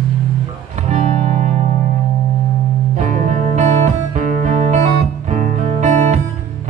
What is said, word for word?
(no speech)